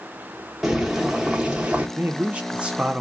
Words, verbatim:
Nee, lui, je pense pas,